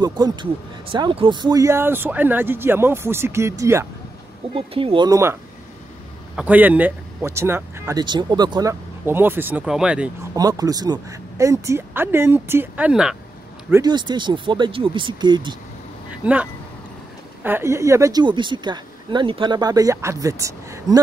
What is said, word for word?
kwantu sa nkrofo ya nso na agigi amanfo sikedi a obopin wo no ma akoye ne wochena adechin obekona wo mo office no kra wo ma den o ma close no enti adenti ana radio station for beji obi sikedi na ye beji obi sika na nipa na ba be ya advert na